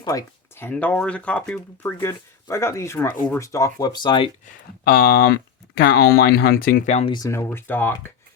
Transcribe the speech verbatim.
like ten dollars a copy would be pretty good. But I got these from my Overstock website. Um, kind of online hunting, found these in Overstock.